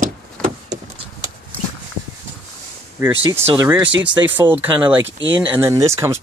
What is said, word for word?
rear seats. So the rear seats, they fold kind of like in, and then this comes